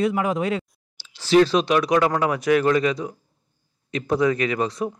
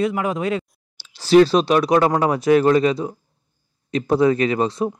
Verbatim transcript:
Use ಮಾಡಬಹುದು. ವೈರಿ seeds third ಕೋಟ ಮಟ್ಟ ಮಚ್ಚೆ ಗೋಳಿಗೆ ಅದು ಇಪ್ಪತ್ತೈದು ಕೆ ಜಿ ಬಾಕ್ಸು